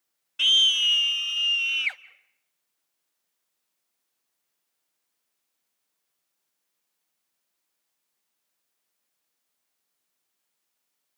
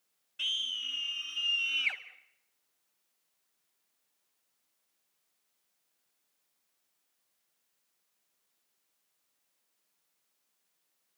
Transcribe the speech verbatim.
(no speech)